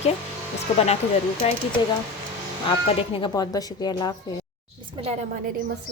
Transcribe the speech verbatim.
ठीक है, इसको बना के ज़रूर ट्राई कीजिएगा। आपका देखने का बहुत बहुत शुक्रिया। अल्लाह हाफ़िज़। बिस्मिल्लाहिर्रहमानिर्रहीम।